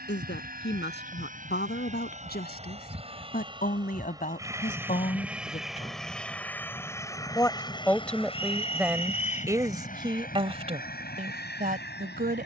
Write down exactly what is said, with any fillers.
is that he must not bother about justice, but only about his own victory. What ultimately, then, is he after? That the good